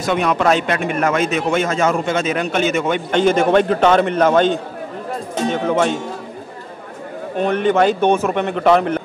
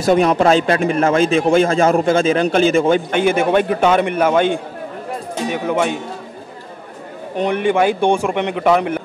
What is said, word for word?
सब यहाँ पर आईपैड मिल रहा है भाई, देखो भाई हजार रुपए का दे रहे हैं अंकल। ये देखो भाई, ये देखो भाई गिटार मिल रहा है भाई, ये देख लो भाई, ओनली भाई दो सौ रुपये में गिटार मिल रहा है।